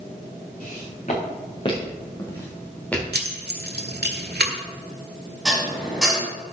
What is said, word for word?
(no speech)